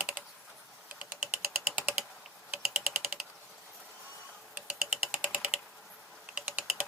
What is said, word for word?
(no speech)